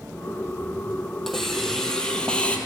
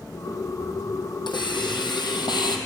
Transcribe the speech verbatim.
(no speech)